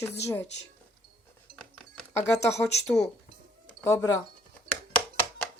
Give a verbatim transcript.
Zrzeć. Agata, chodź tu. Dobra.